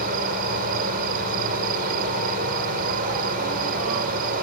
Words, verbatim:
(no speech)